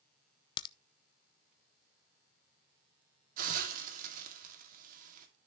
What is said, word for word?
(no speech)